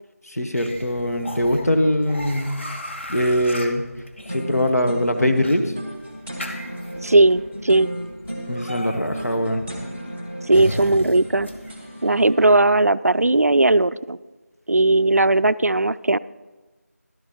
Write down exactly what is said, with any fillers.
Sí, cierto. ¿Te gusta el... Eh, sí, probar la, las baby ribs? Sí, sí. Esas son la raja, weón. Sí, son muy ricas. Las he probado a la parrilla y al horno. Y la verdad que ambas quedan